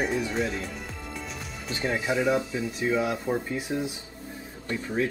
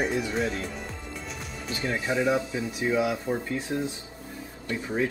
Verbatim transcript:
is ready. Just gonna cut it up into uh, four pieces. Wait for Rachel.